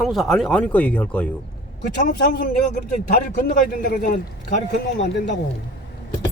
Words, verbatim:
사무소 아니, 아니까 얘기할 거예요. 그 창업사무소는 내가 그랬더니 다리를 건너가야 된다 그러잖아. 다리 건너면 안 된다고.